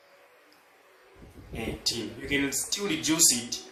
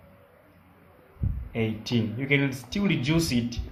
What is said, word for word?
eighteen. You can still reduce it